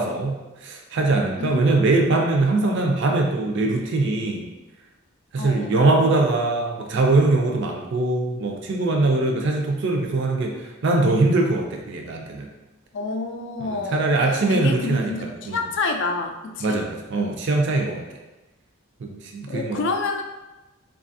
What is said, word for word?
하지 않을까? 왜냐면 매일 밤에는 항상 나는 밤에 또 내 루틴이 사실 어, 영화 보다가 막 자고 이런 경우도 많고 뭐 친구 만나고 이러니까 사실 독서를 계속 하는 게 난 더 힘들 것 같아 그게 나한테는. 어, 차라리 어, 아침에 되게 루틴 근데 하니까. 그 취향 음. 차이다. 맞아, 그치? 맞아. 어, 취향 차이인 것 같아. 그, 치- 그 어, 뭐, 그러면